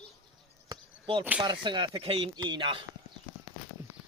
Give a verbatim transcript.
Polpar sangat kain ina.